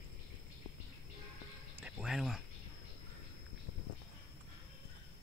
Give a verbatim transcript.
Đẹp quá đúng không?